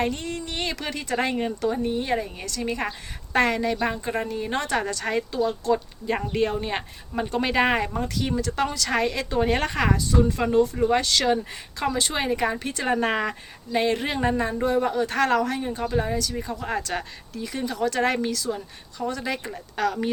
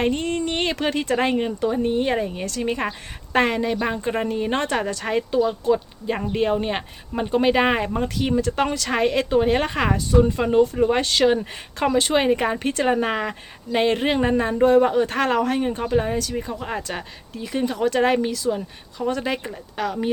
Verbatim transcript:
นี่นี่เพื่อที่จะได้เงินตัวนี้อะไรอย่างเงี้ยใช่ไหมคะแต่ในบางกรณีนอกจากจะใช้ตัวกดอย่างเดียวเนี่ยมันก็ไม่ได้บางทีมันจะต้องใช้ไอ้ตัวนี้แหละค่ะซุนฟานุฟหรือว่าเชิญเข้ามาช่วยในการพิจารณาในเรื่องนั้นๆด้วยว่าเออถ้าเราให้เงินเขาไปแล้วในชีวิตเขาก็อาจจะดีขึ้นเขาก็จะได้มีส่วนเขาก็จะได้มี